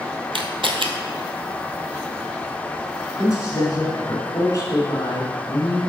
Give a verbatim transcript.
This is a report by